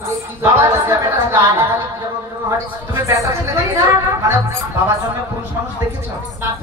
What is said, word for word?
বাবার জন্য বেটা গাটা খালি কিরকম কিরকম হয় তুমি বেটা ছেলে দেখেছো মানে বাবার জন্য পুরুষ মানুষ দেখেছো